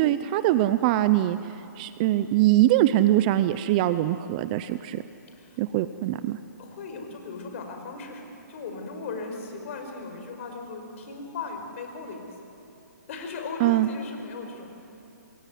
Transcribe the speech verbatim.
对他的文化你是一定程度上也是要融合的，是不是？这会有困难吗？会有，就比如说表达方式上，就我们中国人习惯性有一句话叫做听话语背后的意思，但是欧洲其实是没有这种。